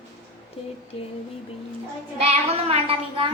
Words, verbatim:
ബാഗൊന്നും വേണ്ട